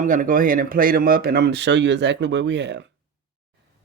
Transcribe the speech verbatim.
I'm going to go ahead and plate them up, and I'm going to show you exactly what we have.